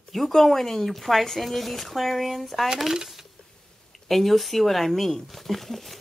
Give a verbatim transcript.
You go in and you price any of these Clarions items, and you'll see what I mean.